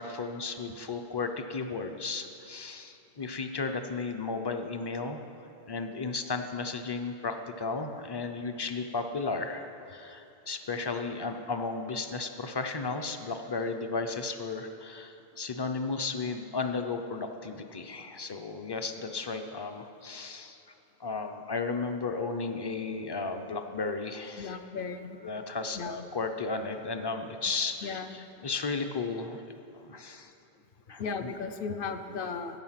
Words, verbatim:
Phones with full QWERTY keywords. A feature that made mobile email and instant messaging practical and hugely popular. Especially um, among business professionals, BlackBerry devices were synonymous with on-the-go productivity. So yes, that's right. Um, um, I remember owning a uh, BlackBerry BlackBerry. that has Yeah. uh, QWERTY on it, and um, it's Yeah. it's really cool. Yeah, because you have the